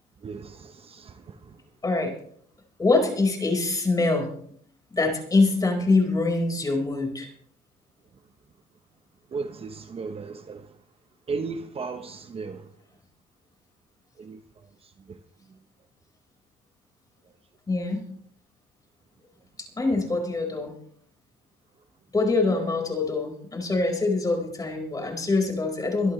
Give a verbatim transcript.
Yes. All right. What is a smell that instantly ruins your mood? What's a smell that is kind of any foul smell? Any foul smell? Yeah. Mine is body odor. Body odor and mouth odor. I'm sorry, I say this all the time, but I'm serious about it. I don't know.